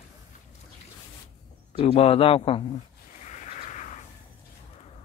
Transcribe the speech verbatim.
Từ bờ ra khoảng